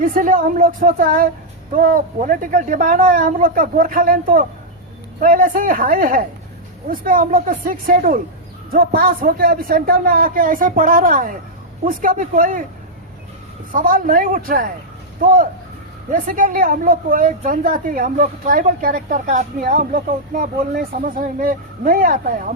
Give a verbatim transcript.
इसलिए हम लोग सोचा है तो पॉलिटिकल डिमांड है हम लोग का गोरखालैंड तो पहले से ही हाई है, उसमें हम लोग का सिक्स शेड्यूल जो पास होके अभी सेंटर में आके ऐसे पढ़ा रहा है उसका भी कोई सवाल नहीं उठ रहा है। तो बेसिकली हम लोग को एक जनजाति, हम लोग ट्राइबल कैरेक्टर का आदमी है, हम लोग को उतना बोलने समझने में नहीं आता है।